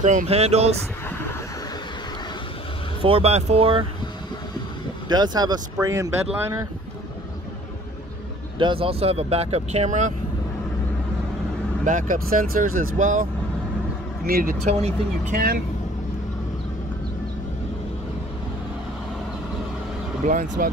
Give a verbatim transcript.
chrome handles, four by four, does have a spray in bed liner, does also have a backup camera, backup sensors as well. If you needed to tow anything, you can. The blind spot